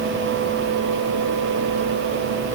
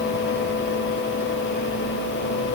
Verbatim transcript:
(no speech)